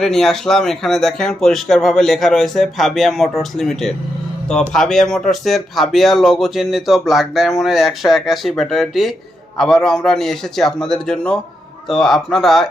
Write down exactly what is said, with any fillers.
নিয়ে আসলাম। এখানে দেখেন পরিষ্কারভাবে লেখা রয়েছে ফাবিয়া মোটরস লিমিটেড। তো ফাবিয়া মোটরসের ফাবিয়া লোগো চিহ্নিত ব্ল্যাক ডায়মন্ডের একশো একাশি ব্যাটারিটি আবারও আমরা নিয়ে এসেছি আপনাদের জন্য। তো আপনারা